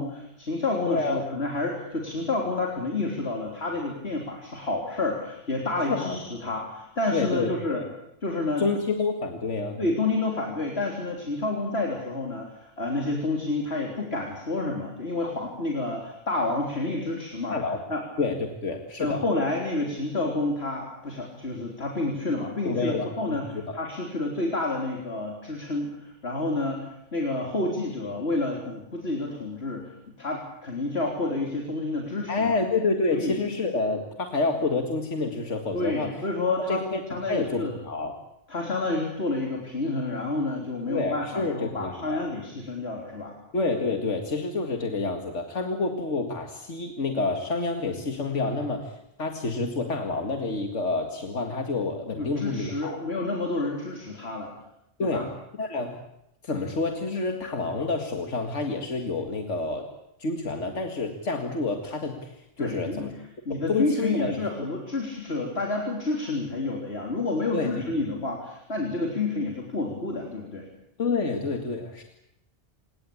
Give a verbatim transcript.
秦孝公的时候，可能还是就秦孝公他可能意识到了他这个变法是好事儿，也大力支持他。但是呢，就是就是呢，宗亲都反对啊。对，宗亲都反对。但是呢，秦孝公在的时候呢，呃，那些宗亲他也不敢说什么，因为皇那个大王全力支持嘛。大王。对对对，是的。后来那个秦孝公他不想，就是他病去了嘛，病去了之后呢，他失去了最大的那个支撑。然后呢，那个后继者为了巩固自己的统治，他肯定就要获得一些宗亲的支持。哎，对对对，其实是的，他还要获得宗亲的支持，否则的话，所以说这边相当于做不好。他相当于做了一个平衡，然后呢就没有办法把商鞅给牺牲掉了，是吧？对对对，其实就是这个样子的。他如果不把西那个商鞅给牺牲掉，那么他其实做大王的这一个情况，他就稳定不了，没有那么多人支持他了。对，那怎么说？其实大王的手上他也是有那个军权的，但是架不住他的就是怎么，你的军权也是很多支持者大家都支持你才有的呀。如果没有支持你的话，那你这个军权也是不稳固的，对不对？对对对。